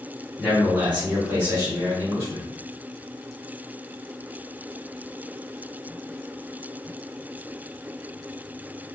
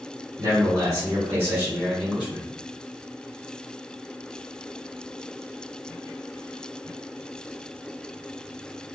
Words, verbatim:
Nevertheless, in your place I should marry an Englishman.